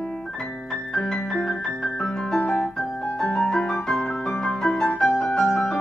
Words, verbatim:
(no speech)